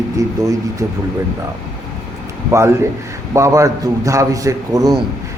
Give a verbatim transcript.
দই দিতে ভুলবেন না। পারলে বাবার দুগ্ধাভিষেক করুন,